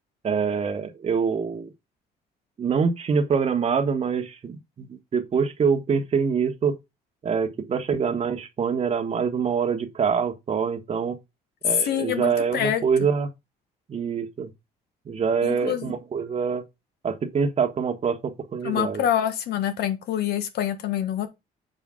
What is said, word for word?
É, eu não tinha programado, mas depois que eu pensei nisso, é, que para chegar na Espanha era mais uma hora de carro só, então Sim, é, é já muito é uma perto. coisa, isso, já é uma Inclusive, coisa a se pensar para uma próxima para uma oportunidade. próxima, né? Para incluir a Espanha também no roteiro.